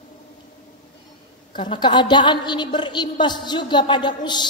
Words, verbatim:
Karena keadaan ini berimbas juga pada usaha